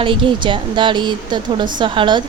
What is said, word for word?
डाळी घ्यायच्या. डाळीत थोडंसं हळद,